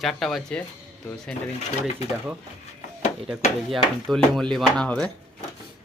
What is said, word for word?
চারটা বাজছে, তো সেন্টারিং করেছি, দেখো এটা করেছি, এখন তল্লি মল্লি বানা হবে।